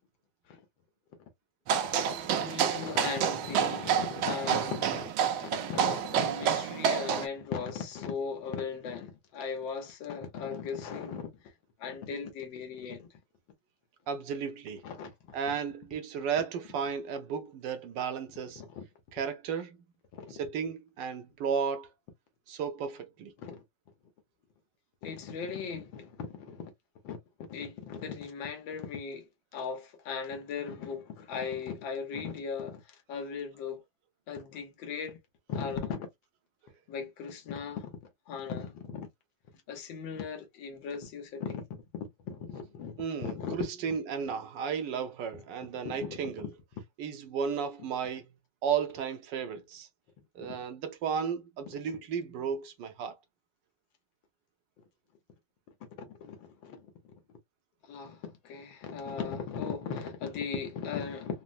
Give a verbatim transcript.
And the um, pastry element was so well done. I was uh, uh, guessing until the very end. Absolutely. And it's rare to find a book that balances character, setting, and plot so perfectly. It's really it, it reminded me of another book I I read a, a little book, uh, The Great uh, by Krishna Hana. A similar impressive setting. Mm, Christine Anna, I love her, and The Nightingale is one of my all time favorites. Uh, that one absolutely broke my heart. Ah, okay. Uh, oh, uh, the uh,